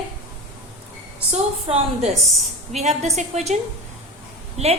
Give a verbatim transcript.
So from this we have this equation. Let